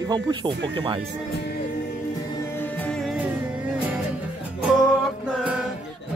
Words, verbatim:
E vamos pro show um pouquinho mais.